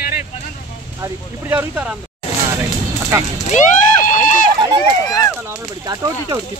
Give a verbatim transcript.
ఇప్పుడు జరుగుతారా అక్క లోపల పడి అటు ఇటు